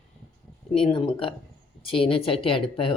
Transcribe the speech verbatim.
ഇനി നമുക്ക് ചീനച്ചട്ടി അടുപ്പ്